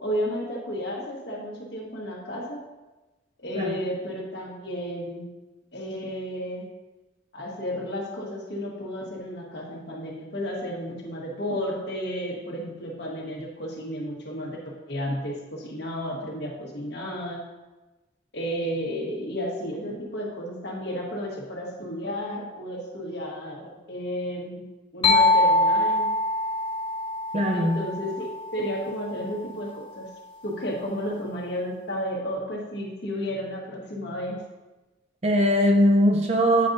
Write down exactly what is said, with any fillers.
obviamente cuidarse, estar mucho tiempo en la casa, Claro. eh, pero también eh, hacer las cosas que uno pudo hacer en la casa en pandemia, pues hacer mucho más deporte. Por ejemplo, en pandemia yo cociné mucho más de lo que antes cocinaba, aprendí a cocinar, eh, y así ese tipo de cosas. También aproveché para estudiar, pude estudiar eh, un máster online, Claro. entonces sí, sería como hacer ese tipo de cosas. ¿Tú qué, cómo lo tomarías esta vez? O pues si, si hubiera una próxima vez. Em, yo